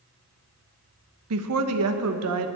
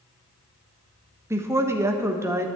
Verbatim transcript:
Before the echo died